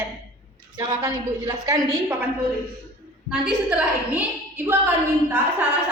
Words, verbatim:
yang akan Ibu jelaskan di papan tulis. Nanti setelah ini Ibu akan minta salah